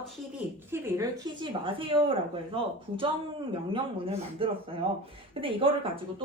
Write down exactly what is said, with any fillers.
티비, 티비를 키지 마세요 라고 해서 부정 명령문을 만들었어요. 근데 이거를 가지고 또